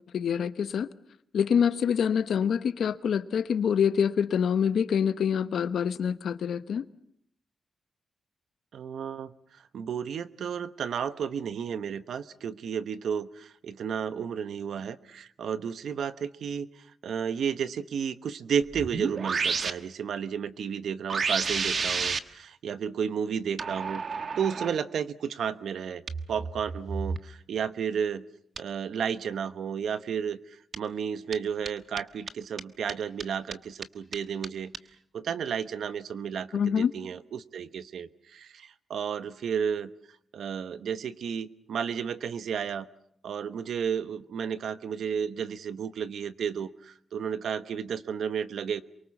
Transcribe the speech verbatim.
काफ़ी गहराई के साथ। लेकिन मैं आपसे भी जानना चाहूँगा कि क्या आपको लगता है कि बोरियत या फिर तनाव में भी कहीं न कहीं आप बार-बार स्नैक खाते रहते हैं? अ, बोरियत और तनाव तो अभी नहीं है मेरे पास क्योंकि अभी तो इतना उम्र नहीं हुआ है और दूसरी बात है कि अ, ये जैसे कि कुछ देखते हुए ज़रूर मन करता है। जैसे मान लीजिए मैं टीवी देख रहा हूँ, कार्टून देख रहा हूँ या फिर कोई मूवी देख रहा हूँ, तो उस समय लगता है कि कुछ हाथ में रहे, पॉपकॉर्न हो या फिर अ, लाई चना हो या फिर मम्मी उसमें जो है काट-पीट के सब प्याज़-व्याज़ मिला कर के सब कुछ दे दें मुझे। होता है ना लाई चना में सब मिला कर हुँ, के हुँ। देती हैं, उस तरीके से। और फिर अ, जैसे कि मान लीजिए मैं कहीं से आया और मुझे अ, मैंने कहा कि मुझे जल्दी से भूख लगी है, दे दो। तो उन्होंने कहा कि अभी दस पंद्रह मिनट लगेगा।